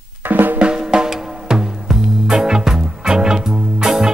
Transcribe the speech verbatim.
(no speech)